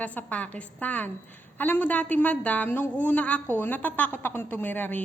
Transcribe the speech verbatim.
sa Pakistan. Alam mo dati, madam, nung una ako, natatakot akong tumira rin.